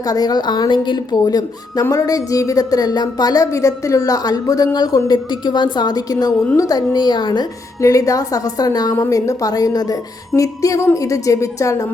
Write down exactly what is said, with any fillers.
കഥകൾ ആണെങ്കിൽ പോലും നമ്മളുടെ ജീവിതത്തിലെല്ലാം പല വിധത്തിലുള്ള അത്ഭുതങ്ങൾ കൊണ്ടെത്തിക്കുവാൻ സാധിക്കുന്ന ഒന്ന് തന്നെയാണ് ലളിതാ സഹസ്രനാമം എന്ന് പറയുന്നത്. നിത്യവും ഇത് ജപിച്ചാൽ നമ്മൾ